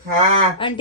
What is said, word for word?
हाँ आंटी